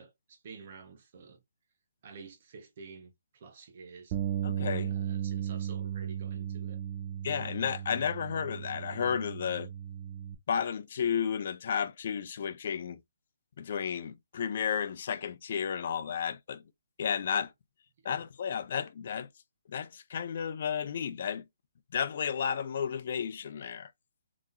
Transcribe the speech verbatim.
It's been around for at least fifteen plus years. Okay. Uh, since I've sort of really got into it. Yeah, and that, I never heard of that. I heard of the bottom two and the top two switching between premier and second tier and all that, but yeah, not not a playout. That that's that's kind of uh, neat. That definitely a lot of motivation there.